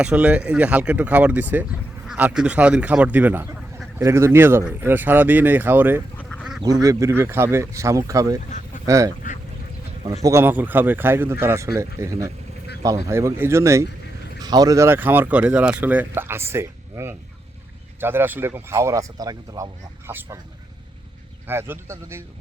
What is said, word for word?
আসলে এই যে হালকা একটু খাবার দিছে, আর কিন্তু সারাদিন খাবার দিবে না, এটা কিন্তু নিয়ে যাবে। এরা সারাদিন এই খাবারে ঘুরবে বেরবে, খাবে, শামুক খাবে, হ্যাঁ, মানে পোকামাকড় খাবে, খায় কিন্তু তারা আসলে এখানে পালন হয়। এবং এই জন্যই হাওরে যারা খামার করে, যারা আসলে আছে, হুম, যাদের আসলে এরকম হাওর আছে, তারা কিন্তু লাভবান হাঁস পালন। হ্যাঁ, যদি তা যদি